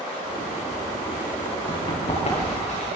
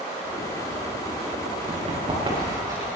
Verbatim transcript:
(no speech)